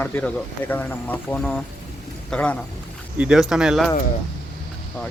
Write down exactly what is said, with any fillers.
ಮಾಡ್ತಿರೋದು, ಯಾಕಂದರೆ ನಮ್ಮ ಫೋನು ತಗೊಳ್ಳೋಣ. ಈ ದೇವಸ್ಥಾನ ಎಲ್ಲ